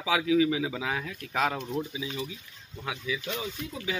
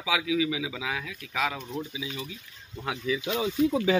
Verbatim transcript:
parking भी मैंने बनाया है कि कार और रोड पे नहीं होगी, वहाँ घेर कर और इसी को बेहतर